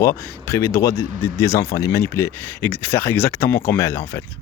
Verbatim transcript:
priver de droits des, des enfants, les manipuler, faire exactement comme elle en fait.